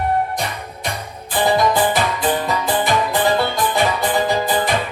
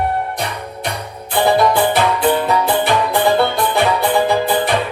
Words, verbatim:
(no speech)